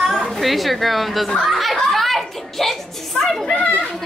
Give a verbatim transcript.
Pretty sure Grandma doesn't do it. I drive the kids to school.